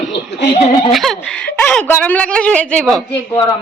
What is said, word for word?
গরম লাগলে শুয়ে যাইব। যে গরম